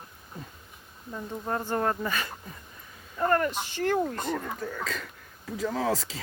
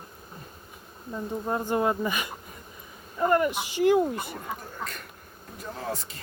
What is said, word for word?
Będą bardzo ładne. Ale siłuj się, tak. Pudzianowski.